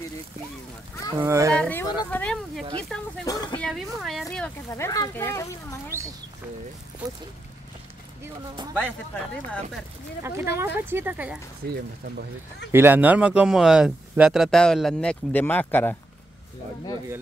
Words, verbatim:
Para arriba no sabemos y aquí estamos seguros que ya vimos allá arriba que saber porque ya camina más gente. Sí. Pues sí. Digo, no, no. Váyase para arriba a ver. Aquí están más bajitas que allá. Sí, están bajitas. ¿Y la Norma cómo la ha tratado la N E C de máscara?